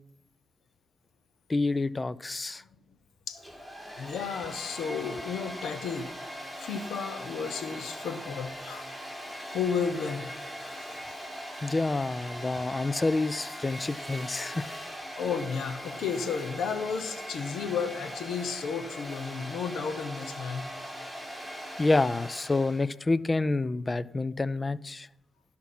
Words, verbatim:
T D Talks. Yeah, so you know, title FIFA versus football. Who will win? Yeah, the answer is friendship wins. Oh yeah. Okay, so that was cheesy, but actually so true. I mean, no doubt in this, man. Yeah, so next weekend badminton match.